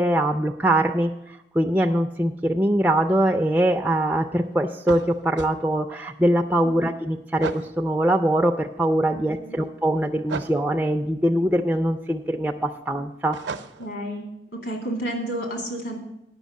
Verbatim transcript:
a bloccarmi, quindi a non sentirmi in grado e, uhm, per questo ti ho parlato della paura di iniziare questo nuovo lavoro, per paura di essere un po' una delusione, di deludermi o non sentirmi abbastanza. Okay, okay, comprendo assoluta